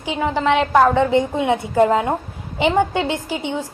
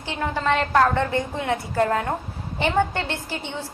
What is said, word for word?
બિસ્કિટનો તમારે પાવડર બિલકુલ નથી કરવાનો, એમ જ તે બિસ્કિટ યુઝ